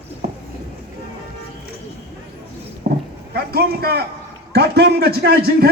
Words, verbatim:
Katum ka Katum ka chikai chinkai